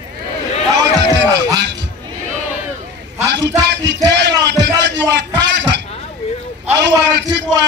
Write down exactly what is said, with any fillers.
Hawatatenda haki. Hatutaki tena watendaji wa kata au waratibu wa